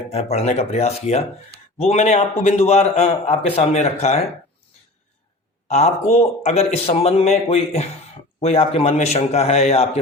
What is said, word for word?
पढ़ने का प्रयास किया, वो मैंने आपको बिंदुवार आपके सामने रखा है। आपको अगर इस संबंध में कोई कोई आपके मन में शंका है या आपके